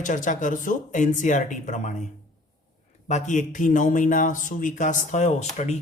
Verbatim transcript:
ચર્ચા કરશું એનસીઆરટી પ્રમાણે. બાકી એકથી નવ મહિના શું વિકાસ થયો સ્ટડી